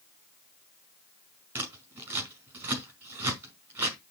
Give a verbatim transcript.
(no speech)